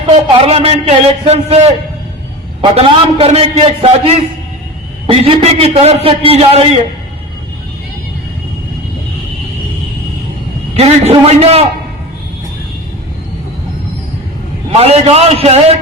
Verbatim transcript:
तो पार्लियामेंट के इलेक्शन से बदनाम करने की एक साजिश बीजेपी की तरफ से की जा रही है। किरीट सोमैया मालेगांव शहर